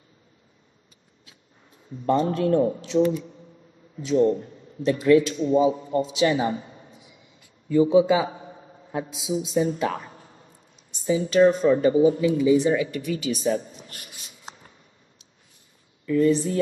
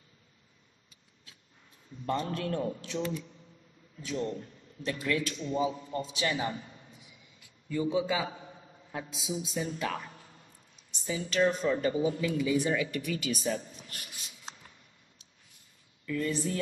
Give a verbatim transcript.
Bandrino Chōjō, the Great Wall of China, Yokosuka Hatsu Center, Center for Developing Leisure Activities, Regia